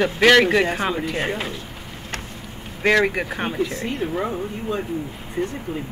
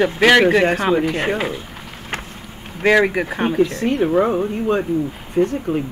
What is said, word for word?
A very because good commentary. Very good commentary. You could see the road. He wasn't physically